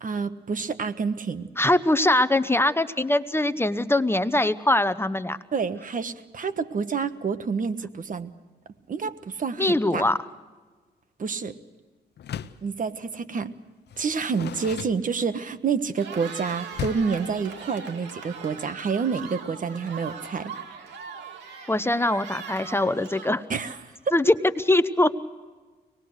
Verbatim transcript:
啊、不是阿根廷，还不是阿根廷，阿根廷跟智利简直都粘在一块儿了，他们俩。对，还是它的国家国土面积不算，应该不算秘很大，鲁啊，不是？你再猜猜看，其实很接近，就是那几个国家都粘在一块儿的那几个国家，还有哪一个国家你还没有猜？我先让我打开一下我的这个世界地图。